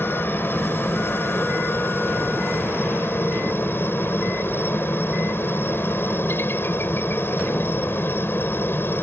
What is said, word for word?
(no speech)